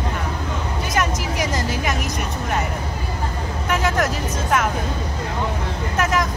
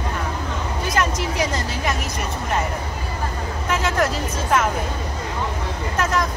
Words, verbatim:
好，就像今天的能量也写出来了，大家都已经知道了，大家。